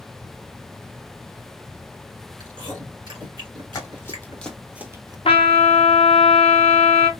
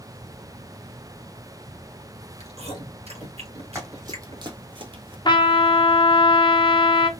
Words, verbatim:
(no speech)